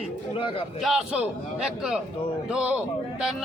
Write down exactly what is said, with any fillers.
ਚਾਰ ਸੌ ਇੱਕ ਦੋ ਤਿੰਨ